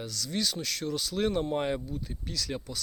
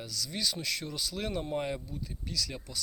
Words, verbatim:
Звісно, що рослина має бути після посадки